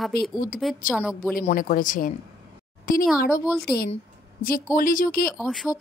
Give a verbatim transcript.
ভাবে উদ্বেগজনক বলে মনে করেছেন। তিনি আরও বলতেন যে কলিযুগে অসৎ